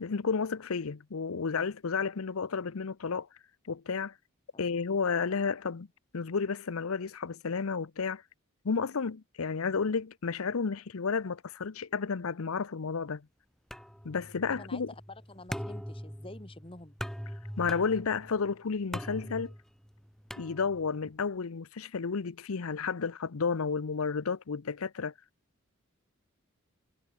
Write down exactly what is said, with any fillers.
لازم تكون واثق فيا. و- وزعلت وزعلت منه بقى وطلبت منه الطلاق وبتاع. إيه هو قال لها طب اصبري بس اما الولد يصحى بالسلامه وبتاع. هم اصلا يعني عايزه اقول لك مشاعرهم ناحيه الولد ما اتاثرتش ابدا بعد ما عرفوا الموضوع ده. بس بقى طب انا عايزه طول اخبرك، انا ما فهمتش ازاي مش ابنهم. ما انا بقول لك بقى فضلوا طول المسلسل يدور من اول المستشفى اللي ولدت فيها لحد الحضانه والممرضات والدكاتره.